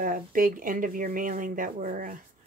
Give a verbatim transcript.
a big end of your mailing that were uh,